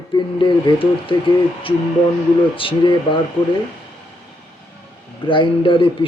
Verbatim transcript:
পিণ্ডের ভেতর থেকে চুম্বনগুলো ছিঁড়ে বার করে গ্রাইন্ডারে